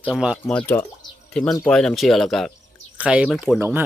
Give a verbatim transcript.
จังหวะหมอเจาะที่มันปล่อยน้ำเชื้อแล้วก็ไข่มันผุ่นออกมา